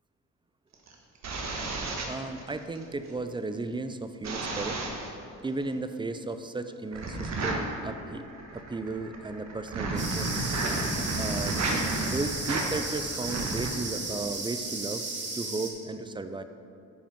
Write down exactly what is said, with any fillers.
Um, I think it was the resilience of human spirit, even in the face of such immense historic uphe- upheaval and the personal danger. Uh, those, these cultures found way to, lo- uh, ways to love, to hope, and to survive.